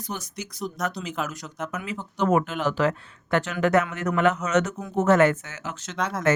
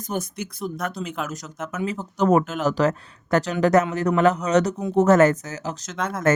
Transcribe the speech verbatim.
स्वस्तिक सुद्धा तुम्ही काढू शकता, पण मी फक्त बोटं लावतोय. त्याच्यानंतर त्यामध्ये तुम्हाला हळद कुंकू घालायचं आहे, अक्षता घालायची